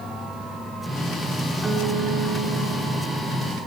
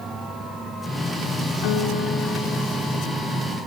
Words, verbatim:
(no speech)